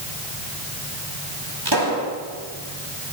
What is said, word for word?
(no speech)